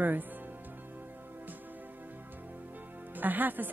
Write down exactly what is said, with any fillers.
Earth. A half a